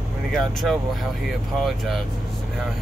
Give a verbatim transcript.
when he got in trouble, how he apologizes and how